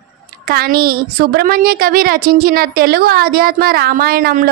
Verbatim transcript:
కానీ సుబ్రహ్మణ్య కవి రచించిన తెలుగు ఆధ్యాత్మ రామాయణంలో